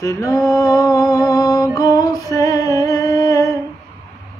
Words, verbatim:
लोगों से